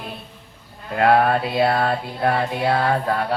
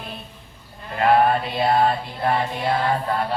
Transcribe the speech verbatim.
ရာတရားသီလတရားဇာက